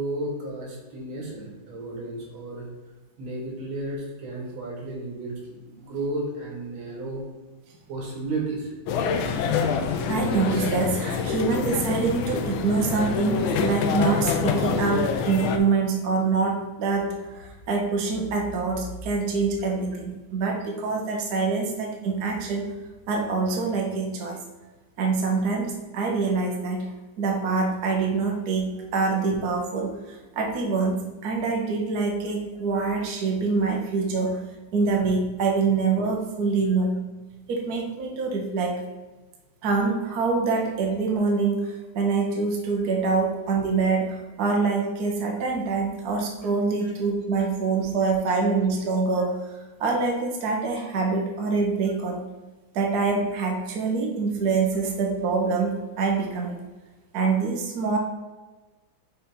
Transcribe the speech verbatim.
Procrastination, avoidance, or neglect can quietly limit growth and narrow possibilities. I noticed that even deciding to ignore something like not speaking out in the moments or not that I pushing at thoughts can change everything. But because that silence, that inaction are also like a choice. And sometimes I realize that the path I did not take are the powerful at the ones and I did like a quiet shaping my future in the way I will never fully know. It makes me to reflect um, how that every morning when I choose to get out on the bed or like a certain time or scroll the, through my phone for a five minutes longer or like a start a habit or a break on that I am actually influences the problem I'm becoming and this small